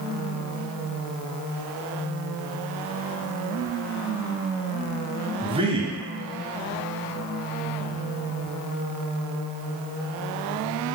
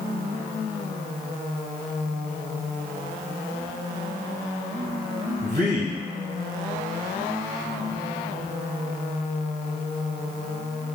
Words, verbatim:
V.